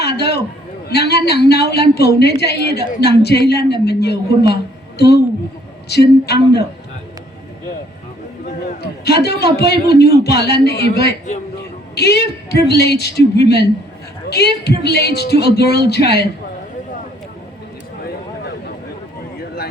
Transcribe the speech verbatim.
đâu nàng ăn nàng nào lan cầu nên chạy được nàng chơi lan là mình nhiều con mà tu chân ăn được hạt đâu mà phải muốn nhiều bà lan này vậy give privilege to women give privilege to a girl child